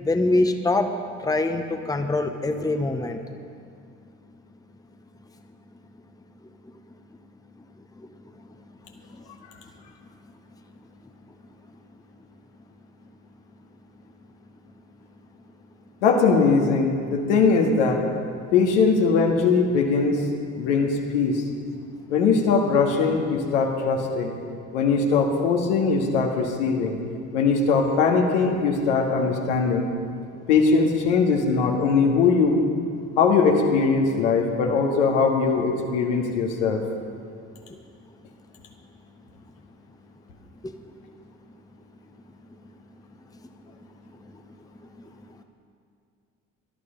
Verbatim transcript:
when we stop trying to control every moment. That's amazing. The thing is that patience eventually begins, brings peace. When you stop rushing, you start trusting. When you stop forcing, you start receiving. When you stop panicking, you start understanding. Patience changes not only who you, how you experience life, but also how you experience yourself.